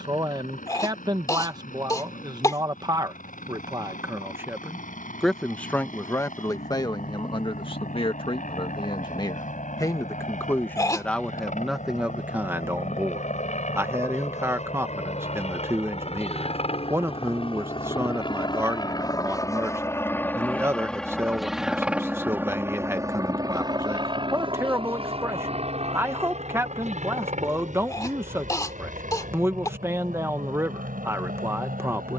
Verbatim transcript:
"Oh, and Captain Blastblower is not a pirate," replied Colonel Shepard. Griffin's strength was rapidly failing him under the severe treatment of the engineer. He came to the conclusion that I would have nothing of the kind on board. I had entire confidence in the two engineers, one of whom was the son of my guardian on the Mercy, and the other had sailed with me since the Sylvania had come into my possession. What a terrible expression! I hope Captain Blastblower don't use such expressions. "We will stand down the river," I replied promptly.